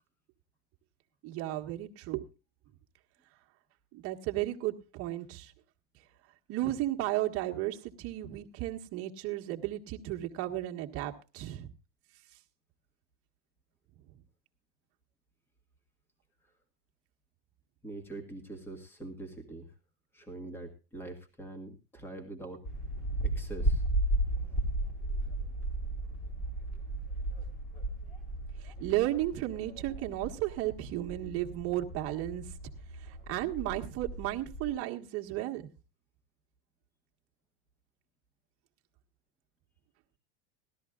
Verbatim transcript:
Yeah, very true. That's a very good point. Losing biodiversity weakens nature's ability to recover and adapt. Nature teaches us simplicity, showing that life can thrive without excess. Learning from nature can also help human live more balanced and mindful, mindful lives as well.